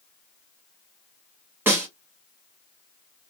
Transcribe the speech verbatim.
(no speech)